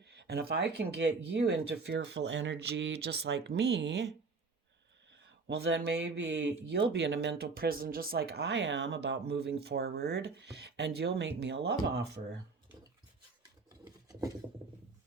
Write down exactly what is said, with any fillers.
And if I can get you into fearful energy just like me, well, then maybe you'll be in a mental prison just like I am about moving forward, and you'll make me a love offer.